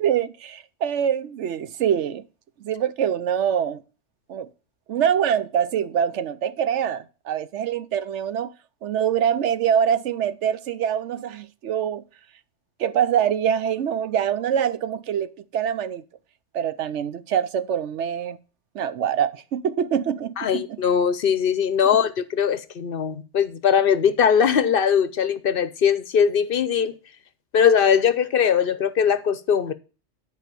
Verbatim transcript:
Sì, eh, sí, sí, sí, porque uno, u- uno aguanta, sí, aunque no te crea. A veces el internet uno, uno dura media hora sin meterse y ya uno, ay, Dios, ¿qué pasaría? Ay, no, ya uno la, como que le pica la manito. Pero también ducharse por un mes, naguará. Ay, no, sí, sí, sí, no, yo creo, es que no, pues para mí es vital la, la ducha, el internet sí es, sí es difícil, pero ¿sabes yo qué creo? Yo creo que es la costumbre.